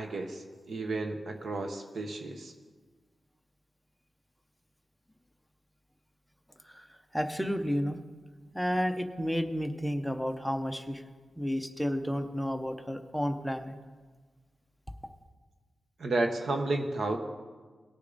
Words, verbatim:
I guess, even across species. Absolutely, you know. And it made me think about how much we, we still don't know about her own planet. That's humbling thought.